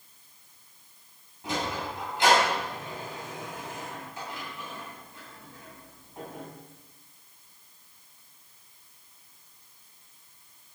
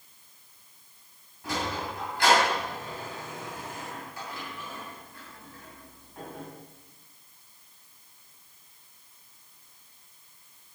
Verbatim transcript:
(no speech)